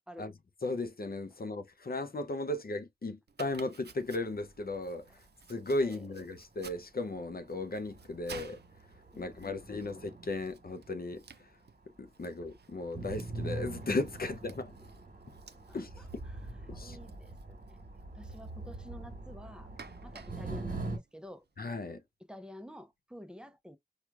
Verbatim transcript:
あ、ある。そうですよね。そのフランスの友達がいっぱい持ってきてくれるんですけど、すごいいい匂いがして、しかもなんかオーガニックで、なんかマルセイユの石鹸、本当になんかもう大好きでずっと使ってます。いいですね。私は今年の夏は、またイタリアなんですけど、はい。イタリアのプーリアって